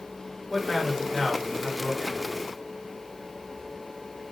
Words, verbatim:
What map is it now? We have to look at it.